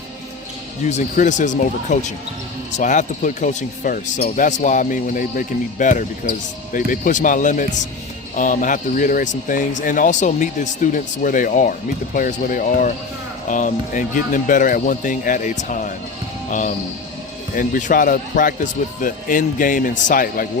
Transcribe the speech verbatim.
using criticism over coaching. So I have to put coaching first. So that's why, I mean, when they're making me better, because they, they push my limits. Um, I have to reiterate some things and also meet the students where they are, meet the players where they are, um, and getting them better at one thing at a time. Um, and we try to practice with the end game in sight, like